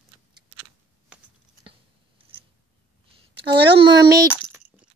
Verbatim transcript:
A little mermaid